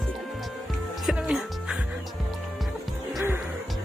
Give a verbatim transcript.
Sino niya?